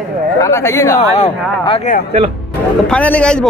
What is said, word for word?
खाना खाइएगा आगे। चलो तो फाइनली गाइस